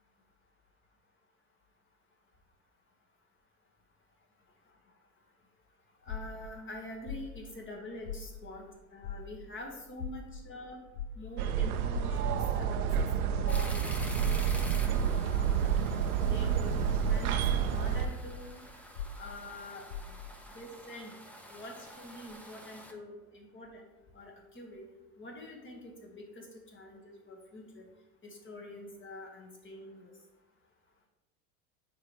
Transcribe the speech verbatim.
Uh, I agree, it's a double edged sword. Uh, we have so much uh, more information and access about uh, they do, and it's harder to uh, discern what's truly important to important or accurate. What do you think it's the biggest challenges for future historians uh, and staying this?